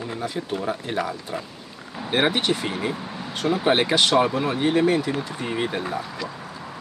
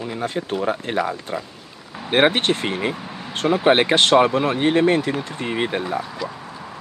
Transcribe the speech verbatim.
un'innaffiatura e l'altra. Le radici fini sono quelle che assorbono gli elementi nutritivi dell'acqua.